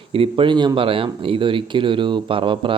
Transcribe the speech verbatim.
ഇതിപ്പോഴും ഞാൻ പറയാം, ഇതൊരിക്കലും ഒരു പറവപ്രാ